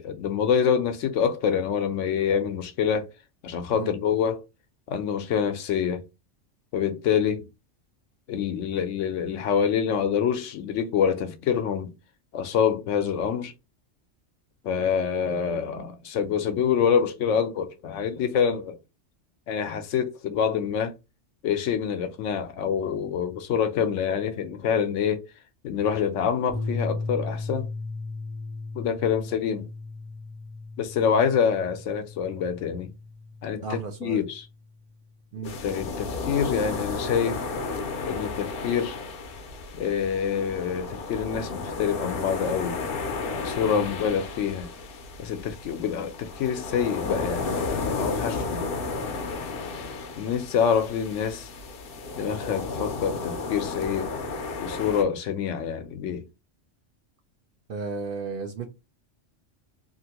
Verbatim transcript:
ده الموضوع يزود نفسيته أكتر، يعني هو لما يعمل مشكلة عشان خاطر هو عنده مشكلة نفسية، فبالتالي ال- ال- ال- اللي حواليه ما قدروش يدركوا ولا تفكيرهم أصاب هذا الأمر، فسببوا الولد مشكلة أكبر. الحاجات دي فعلا يعني حسيت بعض ما بشيء من الإقناع أو بصورة كاملة، يعني في إن فعلا إيه، إن الواحد يتعمق فيها أكتر أحسن، وده كلام سليم. بس لو عايز أسألك سؤال بقى تاني عن أحلى سؤال. التفكير. مم. الت- التفكير يعني أنا شايف إن التفكير آه، تفكير الناس مختلف عن بعض أوي بصورة مبالغ فيها. بس التفكير التفكير السيء بقى يعني أوحشهم. نفسي أعرف ليه الناس دماغها بتفكر تفكير سيء بصورة شنيعة، يعني ليه؟ آه يا زميلي،